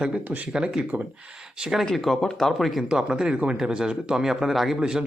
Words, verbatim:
থাকবে, তো সেখানে ক্লিক করবেন। সেখানে ক্লিক করার পর তারপরে কিন্তু আপনাদের এরকম ইন্টারফেস আসবে। তো আমি আপনাদের আগে বলেছিলাম